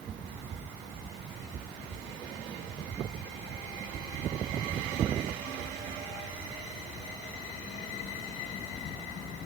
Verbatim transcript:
(no speech)